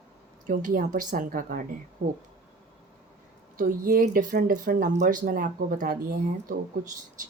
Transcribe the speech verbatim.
क्योंकि यहाँ पर सन का कार्ड है, होप। तो ये डिफरेंट डिफरेंट नंबर्स मैंने आपको बता दिए हैं। तो कुछ